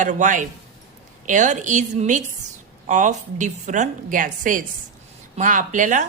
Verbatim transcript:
survive. Air is mix of different gases. मग आपल्याला